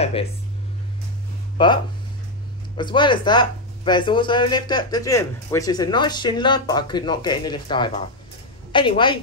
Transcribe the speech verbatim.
This. But as well as that, there's also a lift at the gym, which is a nice Schindler, but I could not get in the lift either. Anyway,